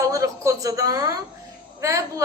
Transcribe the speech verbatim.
Alırıq kocadan və bunları